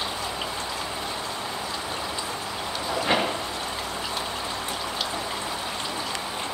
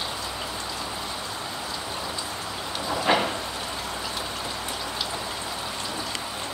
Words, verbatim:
(no speech)